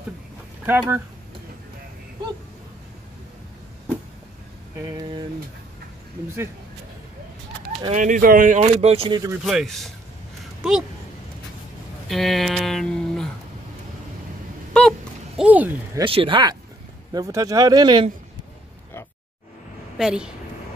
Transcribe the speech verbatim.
the cover. Whoop. And let me see. And these are the only bolts you need to replace. Boop. And boop. Ooh, that shit hot. Never touch a hot end. Ready.